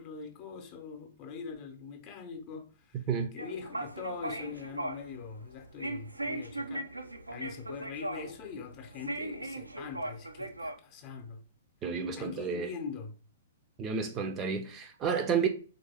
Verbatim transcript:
lo del coso, por ir al mecánico. Qué viejo que estoy, soy ando medio, ya estoy medio hecho acá. Alguien se puede reír de eso y otra gente se espanta, dice, ¿qué está pasando? Pero yo me ¿A quién espantaría, viendo? yo me espantaría. Ahora, también.